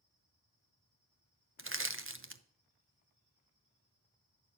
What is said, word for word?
(no speech)